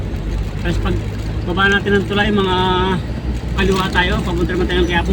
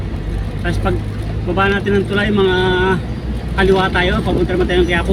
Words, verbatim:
Tapos pag baba natin ng tulay, mga kaliwa tayo, papunta naman tayo ng Quiapo.